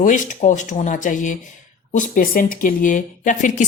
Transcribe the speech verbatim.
lowest cost होना चाहिए उस पेशेंट के लिए या फिर किसी